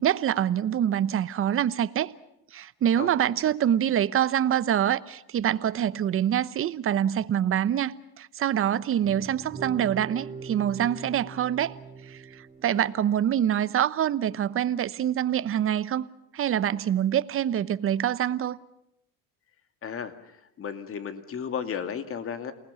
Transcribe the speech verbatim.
nhất là ở những vùng bàn chải khó làm sạch đấy. Nếu mà bạn chưa từng đi lấy cao răng bao giờ ấy, thì bạn có thể thử đến nha sĩ và làm sạch màng bám nha. Sau đó thì nếu chăm sóc răng đều đặn ấy, thì màu răng sẽ đẹp hơn đấy. Vậy bạn có muốn mình nói rõ hơn về thói quen vệ sinh răng miệng hàng ngày không? Hay là bạn chỉ muốn biết thêm về việc lấy cao răng thôi? À, mình thì mình chưa bao giờ lấy cao răng á,